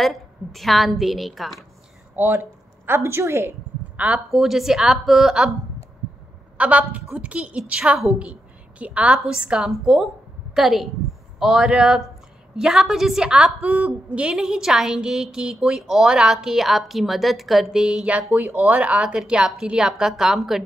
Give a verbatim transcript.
पर ध्यान देने का। और अब जो है आपको, जैसे आप अब अब आपकी खुद की इच्छा होगी कि आप उस काम को करें। और यहाँ पर जैसे आप ये नहीं चाहेंगे कि कोई और आके आपकी मदद कर दे या कोई और आ कर के आपके लिए आपका काम कर